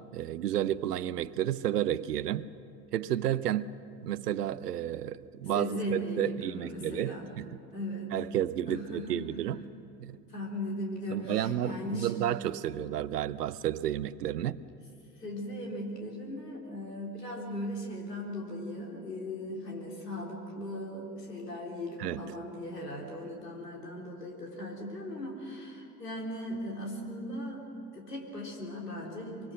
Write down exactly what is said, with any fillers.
e, güzel yapılan yemekleri severek yerim. Hepsi derken mesela e, bazı Sebzeyle sebze yapıyorum yemekleri mesela. Evet. herkes gibi diyebilirim. Tahmin edebiliyorum. Bayanlar Yani bunları ş- daha çok seviyorlar galiba sebze yemeklerini. sebze yemeklerini e, biraz böyle şeyden dolayı e, hani sağlıklı şeyler yiyelim Evet. falan diye herhalde o nedenlerden dolayı da tercih ediyorum ama yani e, aslında tek başına bence